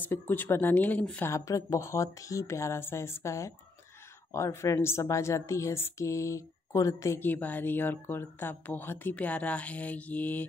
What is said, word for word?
इस पर कुछ बना नहीं है, लेकिन फैब्रिक बहुत ही प्यारा सा इसका है। और फ्रेंड्स अब आ जाती है इसके कुर्ते की बारी, और कुर्ता बहुत ही प्यारा है। ये